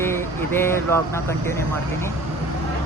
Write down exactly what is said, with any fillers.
ಇದೇ ವ್ಲಾಗ್ನ ಕಂಟಿನ್ಯೂ ಮಾಡ್ತೀನಿ.